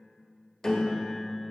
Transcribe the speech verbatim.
(no speech)